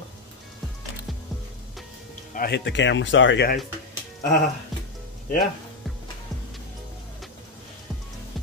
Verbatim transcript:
I hit the camera, sorry guys. Uh, yeah.